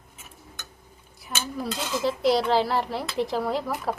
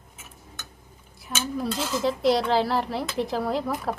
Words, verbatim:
छान, म्हणजे त्याच्यात तेल राहणार नाही, त्याच्यामुळे मग